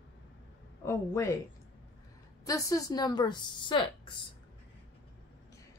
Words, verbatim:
Oh, wait. This is number six.